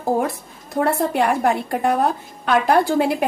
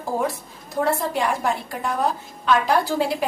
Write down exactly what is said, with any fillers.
oats, थोड़ा सा प्याज बारीक कटा हुआ, आटा जो मैंने